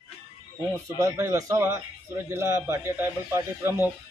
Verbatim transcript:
હું સુભાષભાઈ વસાવા, સુરત જિલ્લા Bhatia tribal party પ્રમુખ.